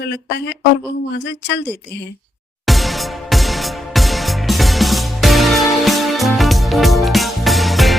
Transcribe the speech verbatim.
लगता है और वो वहां से चल देते हैं।